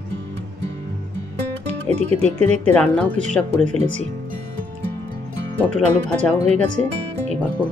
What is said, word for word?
এদিকে দেখতে দেখতে রান্নাও কিছুটা করে ফেলেছি। পটল আলু ভাজাও হয়ে গেছে, এবার